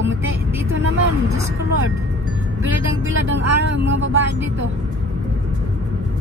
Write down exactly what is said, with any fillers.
Pumuti, dito naman, Diyos ko Lord. Bilad ang bilad ang araw, mga babae dito.